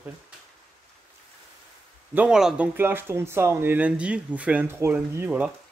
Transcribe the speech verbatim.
Donc voilà, donc là je tourne ça, on est lundi, je vous fais l'intro lundi, voilà.